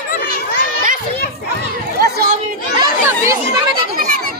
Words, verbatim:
That's